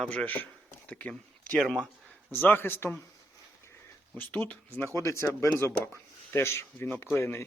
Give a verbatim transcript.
А вже ж таким термозахистом. Ось тут знаходиться бензобак. Теж він обклеєний